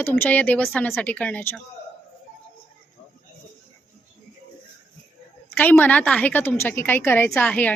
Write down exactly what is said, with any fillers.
तुमच्या या देवस्थानासाठी करण्याच्या काही मनात आहे का तुमच्या की काही करायचं आहे?